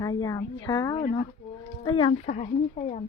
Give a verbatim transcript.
ยามเช้าเนาะแล้วยามสายนี่ใช่ยาม